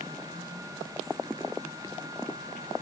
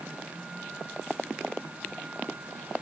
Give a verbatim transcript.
(no speech)